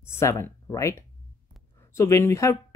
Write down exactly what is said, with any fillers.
seven, right? So when we have